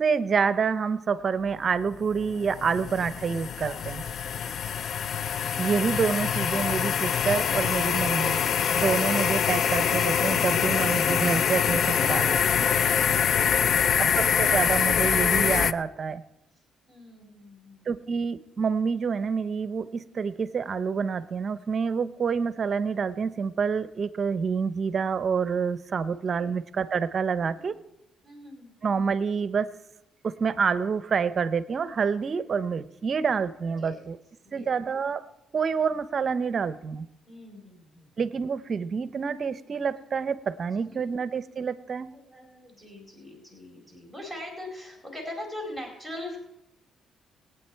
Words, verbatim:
सबसे ज़्यादा हम सफ़र में आलू पूड़ी या आलू पराठा यूज़ करते हैं। यही दोनों चीज़ें मेरी सिस्टर और मेरी मम्मी दोनों मुझे पैक करके देते हैं जब भी मैं मुझे घर से अपने ससुराल जाती हूँ। अब सबसे ज़्यादा मुझे यही याद आता है क्योंकि मम्मी जो है ना मेरी वो इस तरीके से आलू बनाती है ना, उसमें वो कोई मसाला नहीं डालती हैं, सिंपल एक हींग जीरा और साबुत लाल मिर्च का तड़का लगा के हुँ, हुँ, हुँ। नॉर्मली बस उसमें आलू फ्राई कर देती हैं और हल्दी और मिर्च ये डालती हैं बस वो, इससे जी। ज़्यादा कोई और मसाला नहीं डालती हैं। हुँ, हुँ, हुँ। लेकिन वो फिर भी इतना टेस्टी लगता है, पता नहीं क्यों इतना टेस्टी लगता है। जी, जी, जी, जी। वो शायद वो कहते हैं ना जो नेचुरल